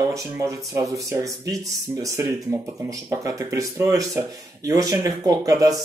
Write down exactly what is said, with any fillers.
очень может сразу всех сбить с, с ритма, потому что пока ты пристроишься, и очень легко, когда